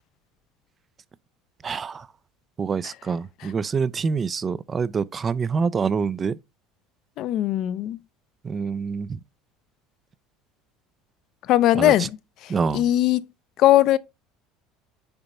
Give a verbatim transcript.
하, 뭐가 있을까? 이걸 쓰는 팀이 있어. 아, 나 감이 하나도 안 오는데? 음, 음, 아, 나 진, 그러면은 어, 이거를